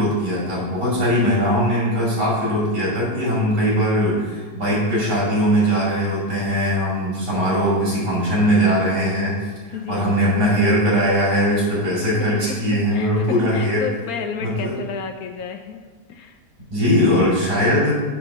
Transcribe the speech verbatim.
विरोध किया था, बहुत सारी महिलाओं ने इनका साफ विरोध किया था कि हम कई बार बाइक पे शादियों में जा रहे होते हैं, हम समारोह किसी फंक्शन में जा रहे हैं और हमने अपना हेयर कराया है, उस पर पैसे खर्च किए हैं और पूरा हेयर हेलमेट कैसे लगा के जाए जी, और शायद